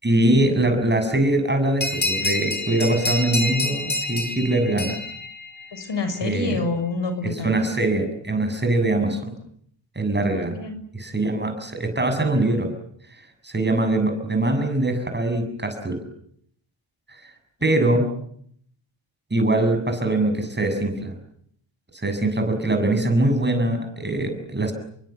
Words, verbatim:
Y la, la serie habla de eso, pues, de qué hubiera pasado en el mundo si Hitler gana. ¿Es una serie o Eh, un es una documental? serie, es una serie de Amazon, es Ah, larga, bien. y se llama, se- está basada en un libro, se llama The, The Man in the High Castle, pero igual pasa lo mismo que se desinfla. Se desinfla porque la premisa es muy buena, eh, las